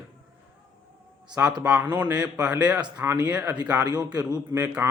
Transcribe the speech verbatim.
सातवाहनों ने पहले स्थानीय अधिकारियों के रूप में काम